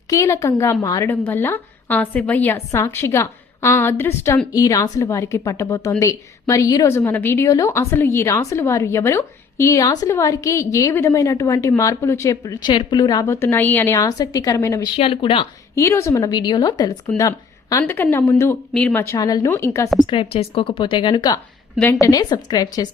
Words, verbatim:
కీలకంగా మారడం వల్ల ఆ శివయ్య సాక్షిగా ఆ అదృష్టం ఈ రాసుల వారికి పట్టబోతోంది. మరి ఈ రోజు మన వీడియోలో అసలు ఈ రాసుల వారు ఎవరు, ఈ రాసుల వారికి ఏ విధమైనటువంటి మార్పులు చేర్పులు రాబోతున్నాయి అనే ఆసక్తికరమైన విషయాలు కూడా ఈ రోజు మన వీడియోలో తెలుసుకుందాం. అంతకన్నా ముందు మీరు మా ఛానల్ ను ఇంకా సబ్స్క్రైబ్ చేసుకోకపోతే గనుక వెంటనే సబ్స్క్రైబ్ చేసుకోండి.